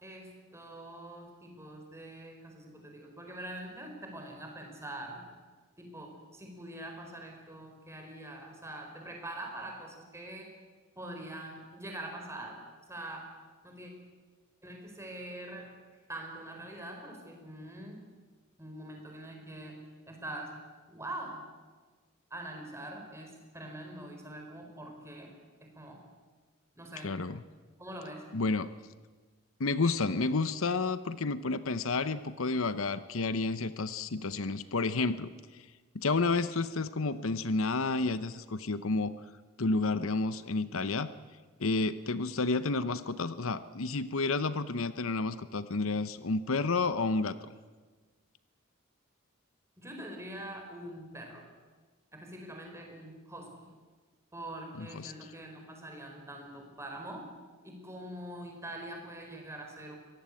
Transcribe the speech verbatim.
estos tipos de casos hipotéticos, porque verdaderamente te ponen a pensar, tipo, si pudiera pasar esto, ¿qué haría? O sea, te prepara para cosas que podrían llegar a pasar. O sea, no tiene, tiene que ser tanto una realidad, pero sí es un, un momento en el que estás, wow, analizar es tremendo y saber cómo, por qué, es como, no sé, Claro. ¿cómo lo ves? Bueno, me gustan, me gusta porque me pone a pensar y un poco divagar qué haría en ciertas situaciones. Por ejemplo, ya una vez tú estés como pensionada y hayas escogido como tu lugar, digamos, en Italia, eh, ¿te gustaría tener mascotas? O sea, y si pudieras la oportunidad de tener una mascota, ¿tendrías un perro o un gato? Yo tendría un perro, específicamente un husky, Un porque siento husky. que no pasarían tanto páramo y como Italia puede llegar a ser